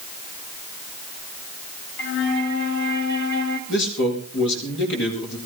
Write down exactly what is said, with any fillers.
This book was indicative of the